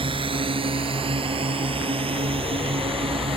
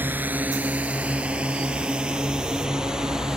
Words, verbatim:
(no speech)